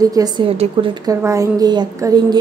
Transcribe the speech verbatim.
तरीके से डेकोरेट करवाएंगे या करेंगे।